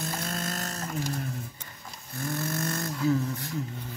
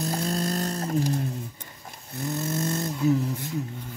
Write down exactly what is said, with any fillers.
Mm-hmm.